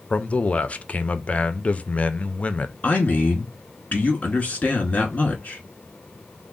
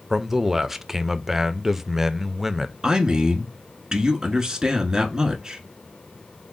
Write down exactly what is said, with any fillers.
From the left came a band of men and women. I mean, do you understand that much?